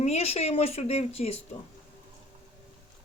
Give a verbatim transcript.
Вмішуємо сюди в тісто.